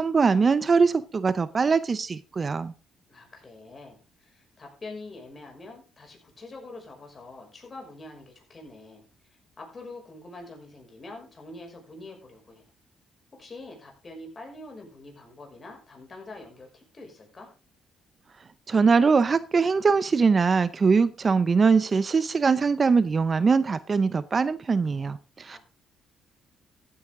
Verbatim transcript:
첨부하면 처리 속도가 더 빨라질 수 있고요. 아, 그래. 답변이 애매하면 다시 구체적으로 적어서 추가 문의하는 게 좋겠네. 앞으로 궁금한 점이 생기면 정리해서 문의해 보려고 해. 혹시 답변이 빨리 오는 문의 방법이나 담당자 연결 팁도 있을까? 전화로 학교 행정실이나 교육청 민원실 실시간 상담을 이용하면 답변이 더 빠른 편이에요.